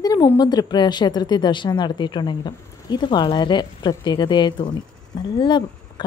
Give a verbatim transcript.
ഇതിനു മുമ്പും ത്രിപുര ക്ഷേത്രത്തിൽ ദർശനം നടത്തിയിട്ടുണ്ടെങ്കിലും ഇത് വളരെ പ്രത്യേകതയായി തോന്നി. നല്ല